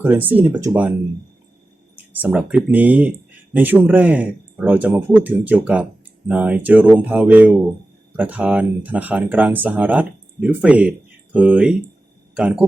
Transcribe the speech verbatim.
Currency ในปัจจุบันสำหรับคลิปนี้ในช่วงแรกเราจะมาพูดถึงเกี่ยวกับนายเจอโรม พาเวลประธานธนาคารกลางสหรัฐหรือเฟดเผยการคว